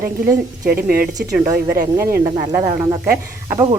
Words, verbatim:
ആരെങ്കിലും ചെടി മേടിച്ചിട്ടുണ്ടോ, ഇവരെങ്ങനെയുണ്ട്, നല്ലതാണെന്നൊക്കെ. അപ്പോൾ